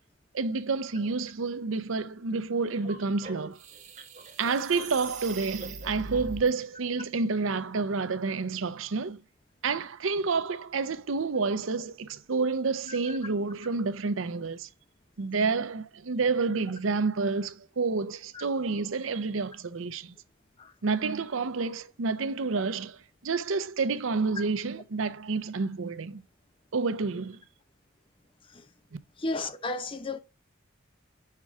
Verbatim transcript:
It becomes useful before, before it becomes love. As we talk today, I hope this feels interactive rather than instructional. And think of it as a two voices exploring the same road from different angles. There, there will be examples, quotes, stories, and everyday observations. Nothing too complex, nothing too rushed, just a steady conversation that keeps unfolding. Over to you. Yes, I see the